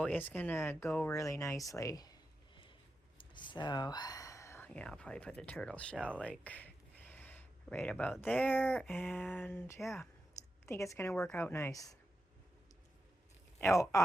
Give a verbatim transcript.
it's gonna go really nicely. So yeah, I'll probably put the turtle shell like right about there, and yeah, I think it's gonna work out nice. Oh,